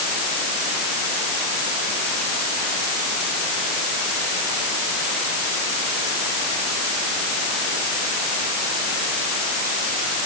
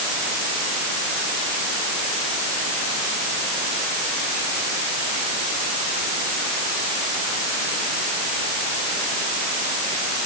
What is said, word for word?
(no speech)